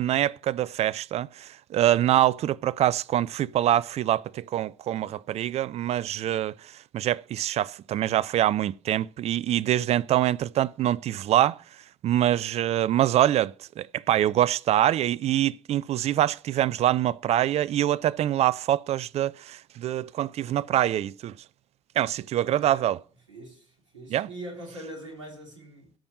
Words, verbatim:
na época da festa. Uh, na altura, por acaso, quando fui para lá, fui lá para ter com, com uma rapariga, mas, uh, mas é, isso já, f- também já foi há muito tempo e, e desde então, entretanto, não estive lá. Mas, uh, mas olha, t- epá, eu gosto da área e, e, inclusive acho que estivemos lá numa praia e eu até tenho lá fotos de, de, de quando estive na praia e tudo. É um sítio agradável. Fixe, fixe. Yeah. E aconselhas aí mais assim